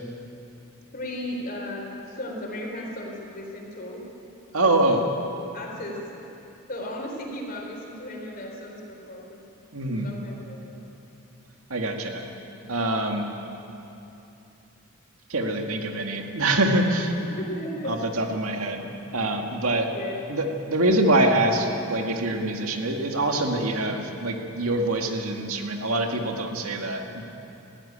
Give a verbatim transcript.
Three uh, songs, American songs to listen to. Oh, oh. Artists. So I want to see if I've listened to any of their songs before. Mm-hmm. Love them. I gotcha. Um, can't really think of any off the top of my head. Um, but the, the reason why I ask, like, if you're a musician, it, it's awesome that you have, like, your voice is an instrument. A lot of people don't say that.